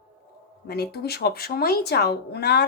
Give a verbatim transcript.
মানে তুমি সবসময়ই চাও ওনার